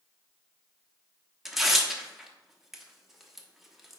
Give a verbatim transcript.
(no speech)